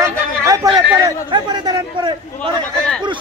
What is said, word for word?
পুরুষ